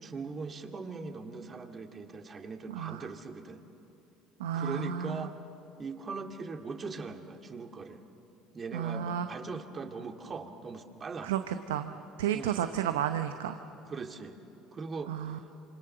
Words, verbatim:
중국은 십억 명이 넘는 사람들의 데이터를 자기네들 마음대로 쓰거든. 아. 그러니까 이 퀄리티를 못 쫓아가는 거야, 중국 거를. 얘네가 아. 발전 속도가 너무 커, 너무 빨라. 그렇겠다. 데이터 자체가 많으니까. 그렇지. 그리고 아.